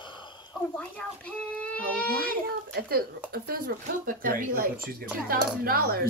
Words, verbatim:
A whiteout pig. A whiteout. If, the, if those were Copic, that'd Great. be like two thousand dollars.